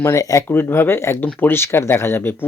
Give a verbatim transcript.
মানে অ্যাকুরেট ভাবে একদম পরিষ্কার দেখা যাবে।